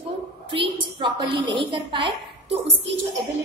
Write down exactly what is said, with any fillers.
को treat properly नहीं कर पाए तो उसकी जो एबिलिटी